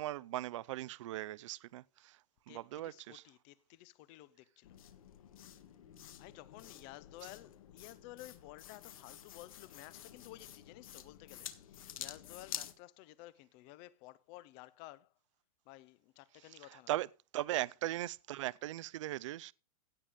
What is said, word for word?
আমার মানে বাফারিং শুরু হয়ে গেছে স্ক্রিনে, ভাবতে পারছিস? তেত্রিশ কোটি লোক দেখছিল ভাই। যখন ইয়াস দোয়াল ইয়াস দোয়াল ওই বলটা এত ফালতু বল ছিল, ম্যাচটা কিন্তু ওই জিতছি জানিস তো বলতে গেলে। ইয়াস দোয়াল ম্যাচটা লাস্টও জেতালো, কিন্তু ওইভাবে পরপর ইয়ারকার ভাই চারটেখানি কথা না। তবে তবে একটা জিনিস তবে একটা জিনিস কি দেখেছিস,